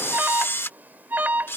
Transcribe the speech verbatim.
(no speech)